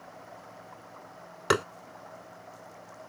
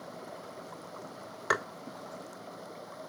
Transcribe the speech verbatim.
(no speech)